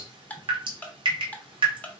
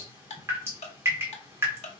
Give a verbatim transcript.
(no speech)